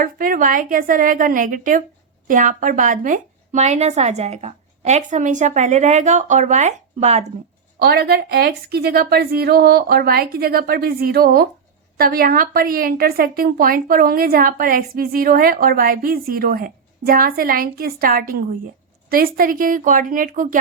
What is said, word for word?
और फिर y कैसा रहेगा, नेगेटिव, यहाँ पर बाद में माइनस आ जाएगा। x हमेशा पहले रहेगा और y बाद में। और अगर x की जगह पर जीरो हो और y की जगह पर भी जीरो हो, तब यहाँ पर ये इंटरसेक्टिंग पॉइंट पर होंगे जहाँ पर x भी जीरो है और y भी जीरो है, जहाँ से लाइन की स्टार्टिंग हुई है। तो इस तरीके के कोऑर्डिनेट को क्या